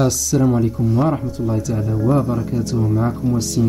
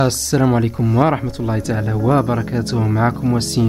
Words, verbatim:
السلام عليكم ورحمة الله تعالى وبركاته. معكم وسيم